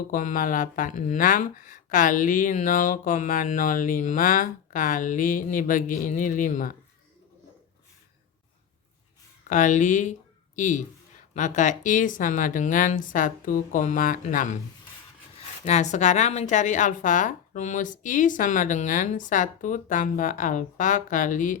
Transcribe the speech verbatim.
koma delapan enam kali nol koma nol lima kali ini bagi ini lima kali I, maka I sama dengan satu koma enam. Nah, sekarang mencari alfa, rumus I sama dengan satu tambah alfa kali